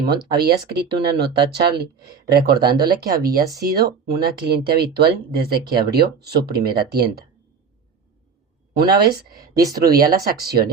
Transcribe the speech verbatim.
Simon había escrito una nota a Charlie, recordándole que había sido una cliente habitual desde que abrió su primera tienda. Una vez distribuía las acciones,